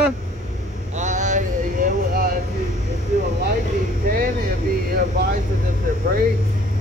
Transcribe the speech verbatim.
Uh, it, uh, if you, if you would like, you can. If you advise us if they're brakes.